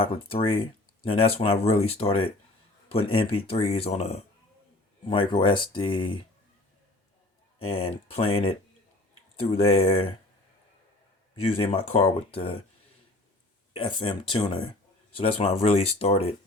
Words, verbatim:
Chocolate three. And that's when I really started putting M P threes on a micro S D and playing it through there, using my car with the F M tuner. So that's when I really started